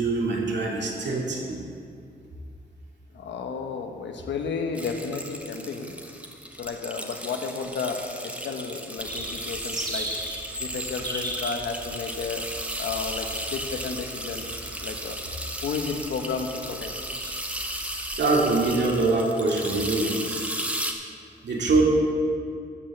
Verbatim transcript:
Assuming my drive is tempting. Oh, it's really definitely tempting. So like, uh, but what about the ethical like implications? Like, if a self-driving car has to make a uh, like split-second decision, like uh, who is it programmed to protect? That's the million dollar question, isn't it? The truth